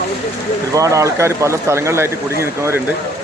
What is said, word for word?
ഒരുപാട് ആൾക്കാർ പല സ്ഥലങ്ങളിലായിട്ട് കുടുങ്ങി നിൽക്കുന്നവരുണ്ട്.